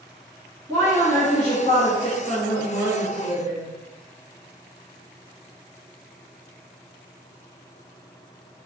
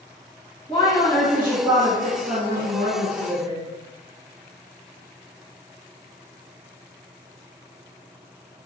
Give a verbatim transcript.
Why on earth did your father fix on living working together?